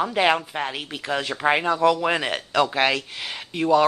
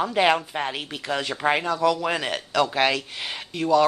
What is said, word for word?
Calm down, fatty, because you're probably not going to win it, okay? You all